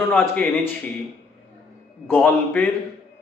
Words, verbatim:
আজকে এনেছি গল্পের